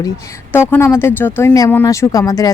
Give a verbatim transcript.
তখন আমাদের যতই মেমন আসুক আমাদের